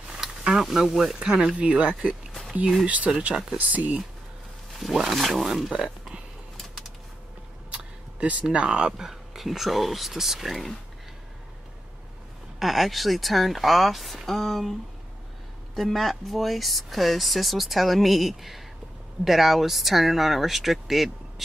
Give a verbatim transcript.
I don't know what kind of view I could use so that y'all could see what I'm doing, but this knob controls the screen. I actually turned off um, the map voice because sis was telling me that I was turning on a restricted